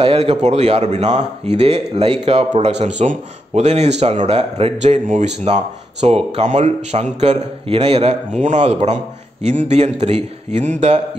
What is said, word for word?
தயாரிக்க போகிறது யார் அப்படின்னா இதே லைகா ப்ரொடக்ஷன்ஸும் உதயநிதி ஸ்டாலினோட ரெட் ஜெயண்ட் மூவிஸும் தான். ஸோ கமல் சங்கர் இணையற மூணாவது படம் இந்தியன் த்ரீ. இந்த